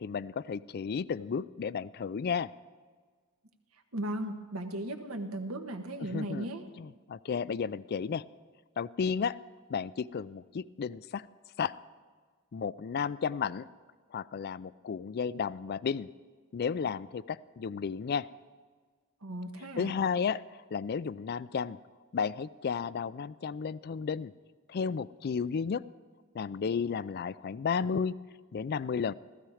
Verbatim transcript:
Thì mình có thể chỉ từng bước để bạn thử nha. Vâng, bạn chỉ giúp mình từng bước làm thí nghiệm này nhé. OK, bây giờ mình chỉ nè. Đầu tiên á, bạn chỉ cần một chiếc đinh sắt sạch, một nam châm mảnh hoặc là một cuộn dây đồng và pin nếu làm theo cách dùng điện nha. Ồ, thế Thứ à? hai á, là nếu dùng nam châm, bạn hãy chà đầu nam châm lên thân đinh theo một chiều duy nhất, làm đi làm lại khoảng ba mươi đến năm mươi lần.